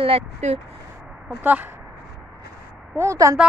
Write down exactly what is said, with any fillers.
kielletty. Mutta muuten tää